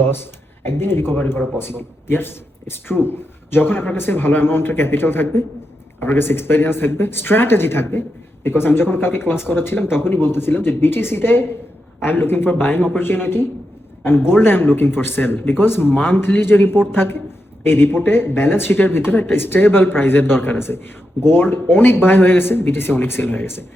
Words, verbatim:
Loss একদিনে recovery করা possible. Yes, it's true. যখন আপনার কাছে ভালো অ্যামাউন্টের ক্যাপিটাল থাকবে, আপনার কাছে এক্সপেরিয়েন্স থাকবে, স্ট্র্যাটেজি থাকবে। বিকজ আমি যখন কালকে ক্লাস করাচ্ছিলাম তখনই বলতেছিলাম যে বিটিসিতে I am looking for buying opportunity and gold I am looking for sale. Because monthly যে রিপোর্ট থাকে এই রিপোর্টে ব্যালেন্স শিটের ভিতরে একটা স্টেবল প্রাইসের দরকার আছে। গোল্ড অনেক বাই হয়ে গেছে, বিটিসি অনেক সেল হয়ে গেছে।